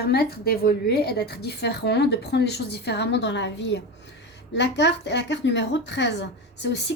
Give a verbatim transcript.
permettre d'évoluer et d'être différent, de prendre les choses différemment dans la vie. La carte est la carte numéro treize. C'est aussi